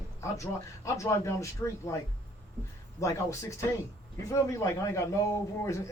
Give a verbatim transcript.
I drive, I drive down the street like, like I was sixteen. You feel me? Like I ain't got no boys.